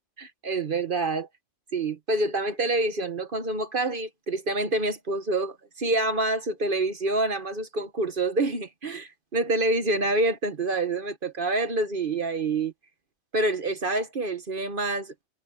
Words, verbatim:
Es verdad, sí, pues yo también televisión no consumo casi, tristemente mi esposo sí ama su televisión, ama sus concursos de, de televisión abierta, entonces a veces me toca verlos y, y ahí, pero él, él sabes que él se ve más,